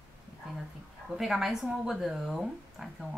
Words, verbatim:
Tem, tem. Vou pegar mais um algodão, tá? Então,